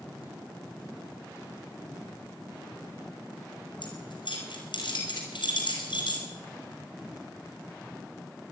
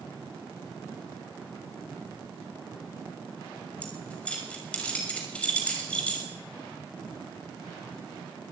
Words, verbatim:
(no speech)